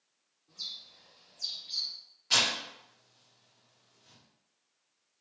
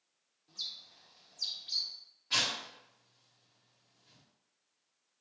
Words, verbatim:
(no speech)